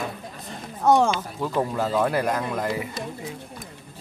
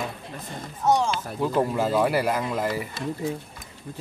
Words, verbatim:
Cuối cùng là gỏi này là ăn lại